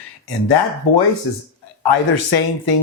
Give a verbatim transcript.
And that voice is either saying things